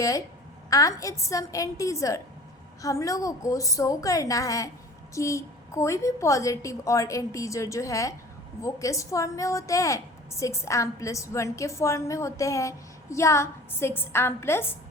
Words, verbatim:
Here am is some integer. हम लोगों को शो करना है कि कोई भी पॉजिटिव और इंटीजर जो है वो किस फॉर्म में होते हैं, सिक्स एम प्लस वन के फॉर्म में होते हैं या सिक्स एम प्लस